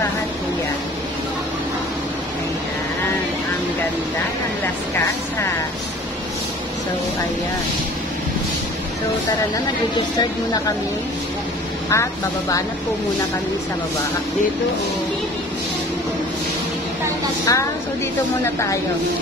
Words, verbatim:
Lahat po yan. Ayan. Ang ganda ng Las Casas. So, ayan. So, tara na. Nag-registered muna kami. At bababa na po muna kami sa baba. Dito, oh. Ah, so dito muna tayo.